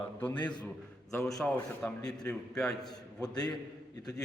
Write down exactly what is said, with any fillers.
донизу залишалося там літрів п'ять води, і тоді